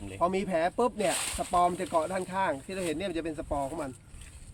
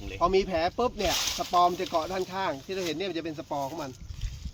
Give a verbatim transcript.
พอมีแผลปุ๊บเนี่ยสปอร์มจะเกาะด้านข้างที่เราเห็นเนี่ยมันจะเป็นสปอร์ของมัน